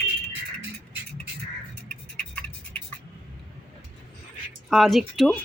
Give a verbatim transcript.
আজ একটু